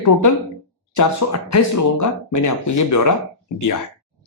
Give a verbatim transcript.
Total चार सौ अट्ठाईस लोगों का मैंने आपको ये ब्यौरा दिया है।